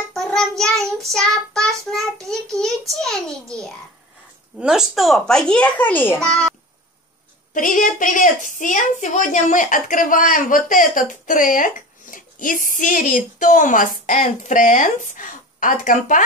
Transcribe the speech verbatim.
Отправляемся в опасное приключение. Ну что, поехали? Да. Привет, привет всем! Сегодня мы открываем вот этот трек из серии Thomas and Friends от компании